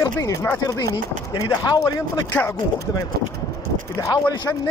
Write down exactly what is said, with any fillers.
يرضيني، ايش معناته يرضيني؟ يعني اذا حاول ينطلق كعقوه قبل ما ينطلق، اذا حاول يشنق